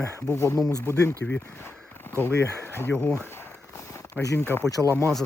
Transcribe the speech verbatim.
Був в одному з будинків, і коли його жінка почала мазати,